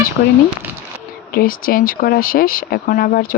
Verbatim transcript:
করে নিই। Dress change করা শেষ, এখন আবার